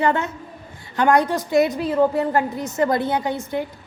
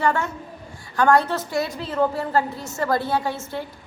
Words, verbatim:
ज़्यादा है। हमारी तो स्टेट्स भी यूरोपियन कंट्रीज़ से बड़ी हैं कई स्टेट।